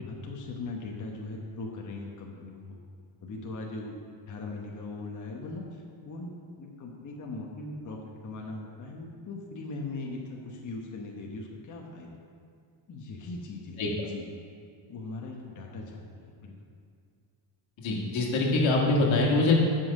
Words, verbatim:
हाथों से अपना डेटा जो है थ्रो कर रही हैं कंपनियों को। अभी तो आज अठारह महीने का वो लाया मतलब वो एक कंपनी का मोटिव ही प्रॉफ़िट कमाना होता है ना, तो क्यों फ्री में हमें इतना कुछ यूज़ करने दे रही है, उसका क्या फ़ायदा? यही चीज़ें सही कहा। जी, वो हमारा एक डाटा चाहती है। बिल्कुल। जी, जिस तरीके के आपने बताया कि मुझे